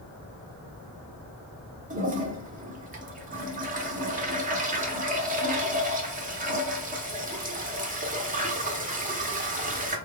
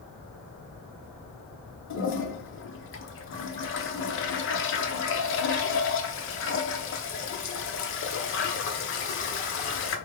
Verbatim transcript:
(no speech)